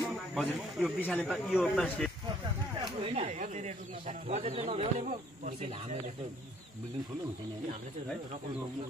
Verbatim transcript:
हजुर यो विषाले यो मान्छे हैन बजेटले नभ्याउने म निकै लामो रहेछ बिल्डिङ ठुलो हुन्छ नि हैन हामीले चाहिँ रकम